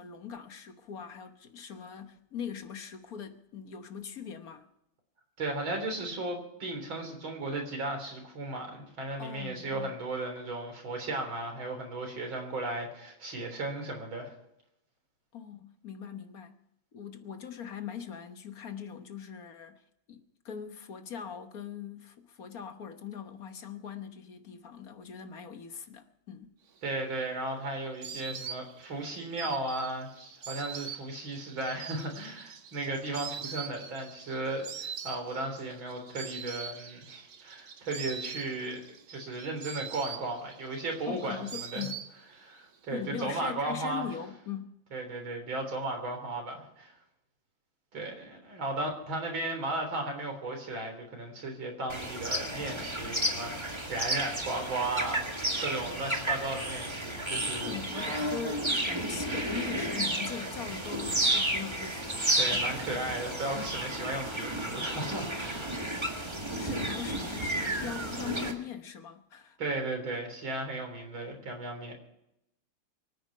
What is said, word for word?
龙岗石窟啊，还有这什么那个什么石窟的嗯有什么区别吗？对，好像就是说并称是中国的几大石窟嘛，反正里面也哦，是有很多的那种佛像啊，还有很多学生过来写生什么的。哦，明白明白。我就我就是还蛮喜欢去看这种就是一跟佛教、跟佛佛教啊或者宗教文化相关的这些地方的，我觉得蛮有意思的。嗯，对对，然后它还有一些什么伏羲庙啊，好像是伏羲是在那个地方出生的，但其实啊、我当时也没有特地的、嗯特地的去就是认真的逛一逛吧，有一些博哦，物可能是馆什么的，对，嗯就走马没有太太观花，深入游。嗯，对对对，比较走马观花吧。对，然后当他那边麻辣烫还没有火起来，就可能吃些当地的面食，什么冉冉呱呱啊，各种乱七八糟的面食，就是对，我感觉感觉西北的面食名字叫的都都挺有意思的。对蛮可爱的，不知道为什么喜欢用鼻子。是还有什么就是标标面面是吗？对对对，西安很有名的 biang biang 面。